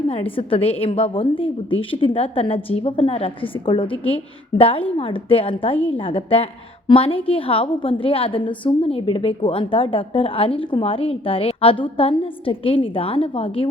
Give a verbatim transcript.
ನಡೆಸುತ್ತದೆ ಎಂಬ ಒಂದೇ ಉದ್ದೇಶದಿಂದ ತನ್ನ ಜೀವವನ್ನು ರಕ್ಷಿಸಿಕೊಳ್ಳೋದಕ್ಕೆ ದಾಳಿ ಮಾಡುತ್ತೆ ಅಂತ ಹೇಳಲಾಗುತ್ತೆ. ಮನೆಗೆ ಹಾವು ಬಂದರೆ ಅದನ್ನು ಸುಮ್ಮನೆ ಬಿಡಬೇಕು ಅಂತ ಡಾಕ್ಟರ್ ಅನಿಲ್ ಕುಮಾರ್ ಹೇಳ್ತಾರೆ. ಅದು ತನ್ನಷ್ಟಕ್ಕೆ ನಿಧಾನವಾಗಿ